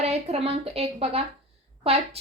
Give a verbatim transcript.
क्रमांक एक बघा, पाच